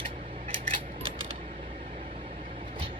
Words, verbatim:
(no speech)